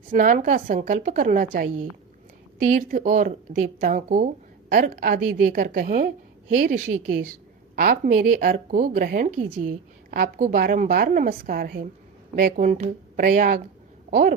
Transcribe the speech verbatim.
स्नान का संकल्प करना चाहिए। तीर्थ और देवताओं को अर्घ आदि देकर कहें, हे ऋषिकेश, आप मेरे अर्घ को ग्रहण कीजिए, आपको बारंबार नमस्कार है। वैकुंठ, प्रयाग और